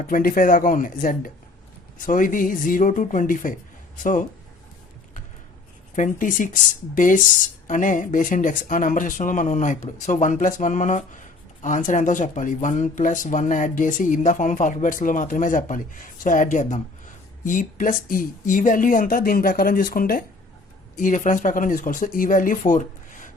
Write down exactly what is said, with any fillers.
Twenty five దాకా ఉన్నాయి Z. So ఇది zero to twenty five. So twenty six base అనే బేస్ ఇండెక్స్ ఆ నెంబర్ సిస్టంలో మనం ఉన్నాం ఇప్పుడు. సో వన్ ప్లస్ వన్ మనం ఆన్సర్ ఎంతో చెప్పాలి. వన్ ప్లస్ వన్ యాడ్ చేసి ఇన్ ద ఫార్మ్ ఆఫ్ ఆల్ఫాబెట్స్లో మాత్రమే చెప్పాలి. సో యాడ్ చేద్దాం. ఈ ప్లస్ ఈ ఈ వాల్యూ ఎంత దీని ప్రకారం చూసుకుంటే ఈ రిఫరెన్స్ ప్రకారం చూసుకోవాలి. సో ఈ వాల్యూ ఫోర్.